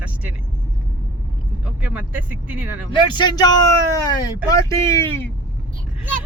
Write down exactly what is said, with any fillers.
ಅಷ್ಟೇನೆ. ಓಕೆ, ಮತ್ತೆ ಸಿಗ್ತೀನಿ ನಾನು. Let's enjoy party.